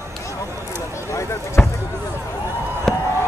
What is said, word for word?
Aynen.